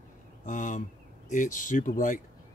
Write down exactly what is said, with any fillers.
Um, it's super bright.